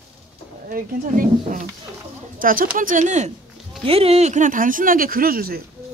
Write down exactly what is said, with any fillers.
에, 괜찮니? 어. 자, 첫 번째는 얘를 그냥 단순하게 그려주세요.